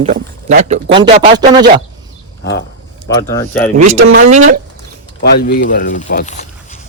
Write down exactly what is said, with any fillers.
Last कोणत्या पाच टनाच्या? हा पाच टना चार वीस टन माल निघेल. पाच बिघे भरले पाच